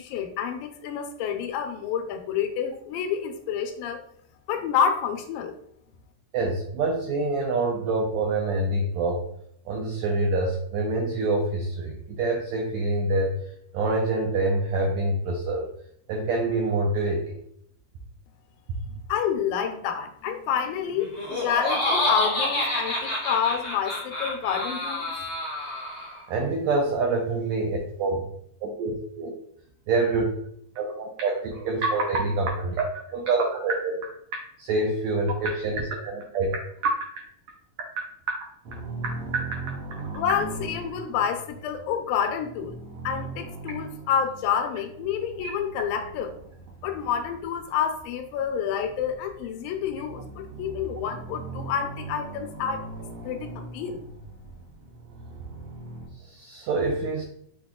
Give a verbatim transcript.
Shade antics in a study are more decorative, maybe inspirational, but not functional. Yes, but seeing an old clock or an antique clock on the study desk reminds you of history. It adds a feeling that knowledge and time have been preserved. That can be motivating. I like that. And finally, garage and albums, antique cars, bicycle, garden tools. Antiques are definitely a form. Obviously, they are beautiful, but not practical for daily company. New cars are better, safe, fuel efficient, and high. Well, same with bicycle or garden tool. Antique tools are charming, maybe even collective. But modern tools are safer, lighter, and easier to use. But keeping one or two antique items adds aesthetic appeal. So if we